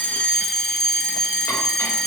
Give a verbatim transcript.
(no speech)